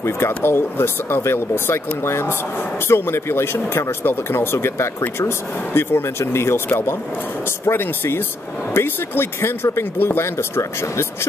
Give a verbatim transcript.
We've got all this available cycling lands, Soul Manipulation, counterspell that can also get back creatures, the aforementioned Nihil Spellbomb, Spreading Seas, basically cantripping blue land destruction. This should